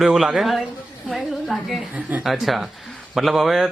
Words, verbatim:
એવું લાગે? અચ્છા, મતલબ હવે